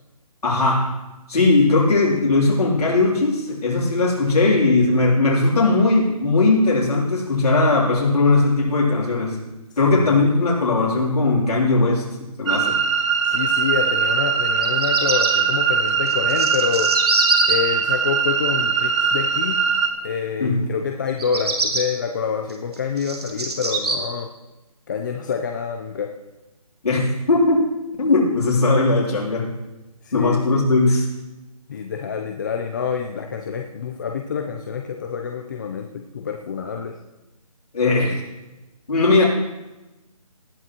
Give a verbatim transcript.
Ajá, sí, y creo que lo hizo con Kali Uchis, esa sí la escuché y me, me resulta muy, muy interesante escuchar a Peso Pluma en ese tipo de canciones. Creo que también es una colaboración con Kanye West, se me hace. Sí, sí, tenía una, tenía una colaboración como pendiente con él, pero eh, él sacó fue con Rich the Kid, eh, mm. creo que Ty Dolla, entonces la colaboración con Kanye iba a salir, pero no, Kanye no saca nada nunca. No se sabe la changa, sí. Nomás puros tweets. Literal, literal, y no, y las canciones, uf, ¿has visto las canciones que está sacando últimamente? Súper funables. Eh, no, mira,